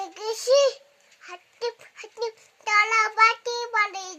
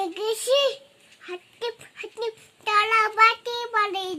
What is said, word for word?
Hatim hatim talabati balik.